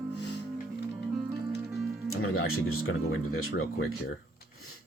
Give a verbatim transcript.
I'm gonna actually just gonna go into this real quick here.